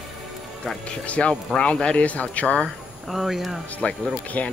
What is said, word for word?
Got see how brown that is? How char? Oh yeah. It's like little candy.